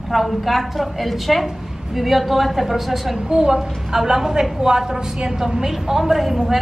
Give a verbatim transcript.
Raúl Castro, el Che, vivió todo este proceso en Cuba. Hablamos de cuatrocientos mil hombres y mujeres